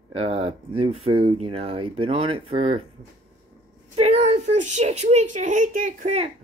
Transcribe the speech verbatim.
uh, new food, you know. You've been on it for, been on it for six weeks. I hate that crap.